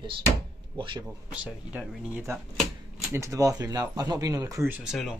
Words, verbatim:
is washable, so you don't really need that into the bathroom. Now, I've not been on a cruise for so long,